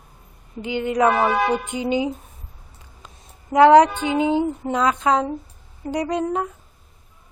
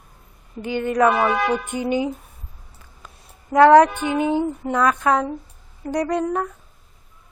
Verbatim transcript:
দিয়ে দিলাম অল্প চিনি। যারা চিনি না খান দেবেন না।